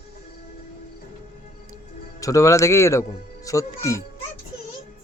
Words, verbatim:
ছোটবেলা থেকেই এরকম, সত্যি।